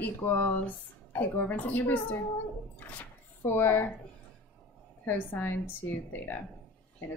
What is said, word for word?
equals, okay, go over and set your booster. four cosine two theta.